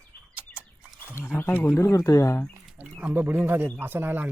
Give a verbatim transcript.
हा काय गोंधळ करतो या आंबा बुडून खाते असं नाही लागलं.